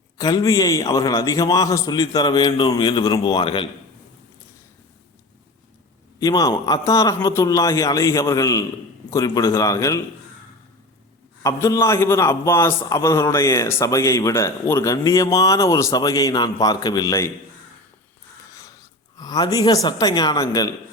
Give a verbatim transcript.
கல்வியை அவர்கள் அதிகமாக சொல்லித்தர வேண்டும் என்று விரும்புவார்கள். இமாம் அத்தா ரஹ்மத்துல்லாஹி அலைஹி அவர்கள் குறிப்பிடுகிறார்கள், அப்துல்லாஹ் இப்னு அப்பாஸ் அவர்களுடைய சபையை விட ஒரு கண்ணியமான ஒரு சபையை நான் பார்க்கவில்லை. அதிக சட்ட ஞானங்கள்,